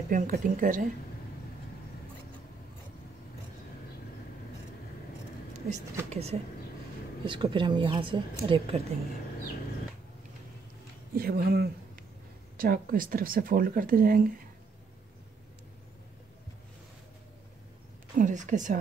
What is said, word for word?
पे हम कटिंग कर रहे हैं इस तरीके से। इसको फिर हम यहाँ से रेप कर देंगे। ये अब हम चाक को इस तरफ से फोल्ड करते जाएंगे और इसके साथ